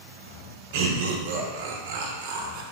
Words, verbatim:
(no speech)